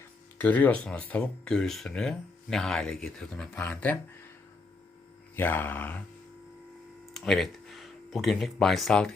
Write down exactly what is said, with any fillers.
Görüyorsunuz tavuk göğsünü ne hale getirdim efendim. Ya. Evet. Bugünlük Baysal